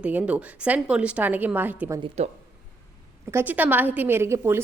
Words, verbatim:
ಎಂದು ಸೆನ್ ಪೊಲೀಸ್ ಠಾಣೆಗೆ ಮಾಹಿತಿ ಬಂದಿತ್ತು. ಖಚಿತ ಮಾಹಿತಿ ಮೇರೆಗೆ ಪೊಲೀಸ್